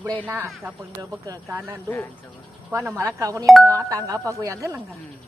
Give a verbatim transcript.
Brena sa penggal bekerkanan du. Kau nama rakau ni mengatang apa aku yang genang kan?